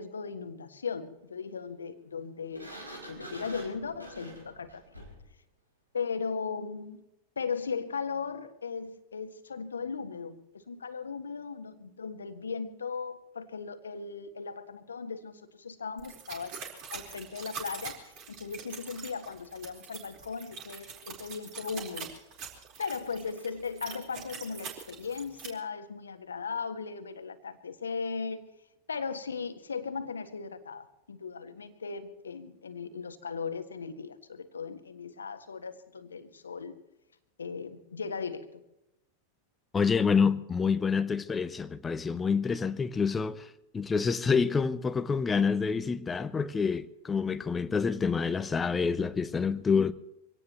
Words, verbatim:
riesgo de inundación. Yo dije, donde, donde, donde siga lloviendo, se necesita Cartagena. Pero, pero sí el calor es, es sobre todo el húmedo, es un calor húmedo donde el viento, porque el, el, el apartamento donde nosotros estábamos estaba al frente de la playa, entonces sí se sentía cuando salíamos al balcón ese, ese viento húmedo. Pero pues es, es, es, hace parte de como la experiencia, es muy agradable ver el atardecer, pero sí, sí hay que mantenerse hidratado, indudablemente en, en, el, en los calores en el día, sobre todo en, en esas horas donde el sol eh, llega directo. Oye, bueno, muy buena tu experiencia, me pareció muy interesante, incluso, incluso estoy con, un poco con ganas de visitar porque como me comentas el tema de las aves, la fiesta nocturna,